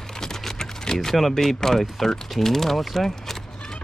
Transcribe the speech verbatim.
He's gonna be probably thirteen, I would say.